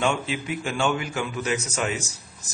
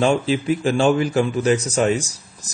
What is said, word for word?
Now if we uh, now we'll come to the exercise